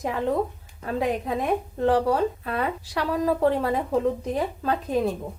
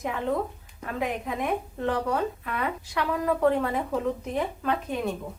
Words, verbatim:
আলু আমরা এখানে লবণ আর সামান্য পরিমাণে হলুদ দিয়ে মাখিয়ে নিব।